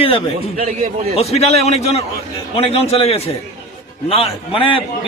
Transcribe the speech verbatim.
যাবে হসপিটালে অনেকজন অনেকজন চলে গেছে না মানে